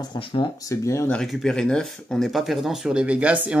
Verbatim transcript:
Franchement, c'est bien, on a récupéré neuf, on n'est pas perdant sur les Vegas et on